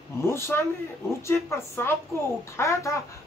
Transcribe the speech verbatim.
मूसा ने ऊंचे पर सांप को उठाया था